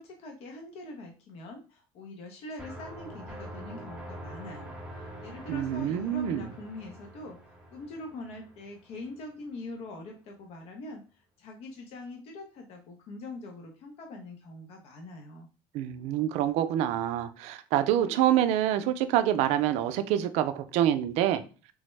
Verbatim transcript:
솔직하게 한계를 밝히면 오히려 신뢰를 쌓는 계기가 되는 경우가 많아요. 예를 들어서 유럽이나 음. 북미에서도 음주를 권할 때 개인적인 이유로 어렵다고 말하면 자기 주장이 뚜렷하다고 긍정적으로 평가받는 경우가 많아요. 음, 그런 거구나. 나도 처음에는 솔직하게 말하면 어색해질까 봐 걱정했는데